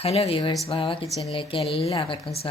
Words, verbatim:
Hello viewers, വാവ കിച്ചണിലേക്ക് എല്ലാവർക്കും സ്വാഗതം.